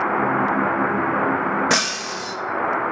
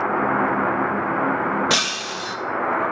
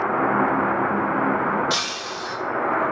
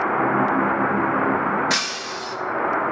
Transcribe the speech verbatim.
(no speech)